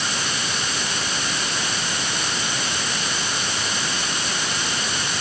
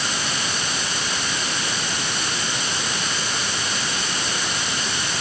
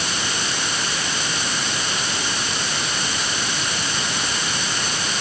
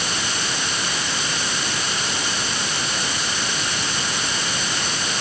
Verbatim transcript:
(no speech)